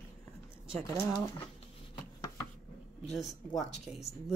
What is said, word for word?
Check it out. Just watch case.